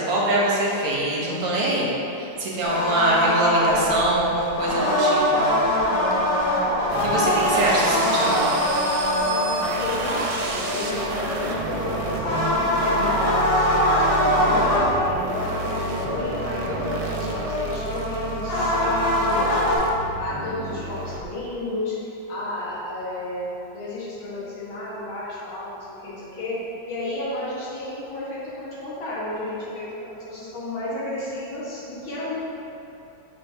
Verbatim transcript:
Obra é você fez, não tô nem aí. Se tem alguma regulamentação, coisa do tipo. E você, o que você acha disso? Ah, é, não existe esse problema de cenário, baixo, alto, não sei o que, não sei o que. E aí agora a gente tem um efeito totalmente contrário, onde a gente vê as pessoas como mais agressivas do que eram